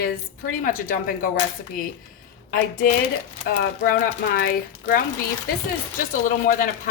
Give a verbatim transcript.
is pretty much a dump and go recipe. I did uh, brown up my ground beef. This is just a little more than a